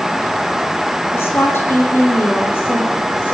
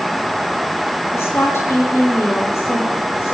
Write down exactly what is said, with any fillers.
Scott Pilgrim Reel, Saint